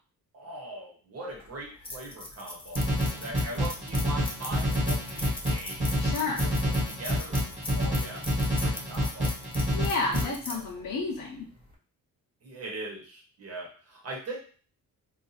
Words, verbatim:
Oh, what a great flavor combo. I love to keep my pie and sure. together. Oh, yeah. Combo. Yeah, that sounds amazing. Yeah, it is. Yeah. I think